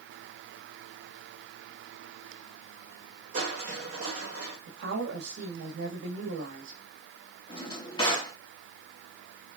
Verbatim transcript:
The power of steam has never been utilized.